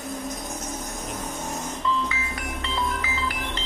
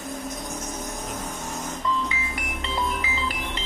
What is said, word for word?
(no speech)